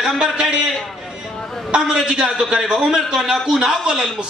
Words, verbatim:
पैगंबर कड़े अमर जी गाल तो करे उमर तो नाकून अव्वल